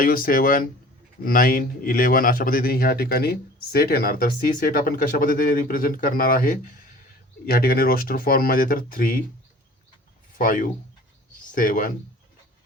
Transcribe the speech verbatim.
Five सेवन nine eleven अशा पद्धतीने ह्या ठिकाणी सेट येणार. तर सी सेट आपण कशा पद्धतीने रिप्रेझेंट करणार आहे या ठिकाणी रोस्टर फॉर्ममध्ये, तर थ्री फाईव्ह सेवन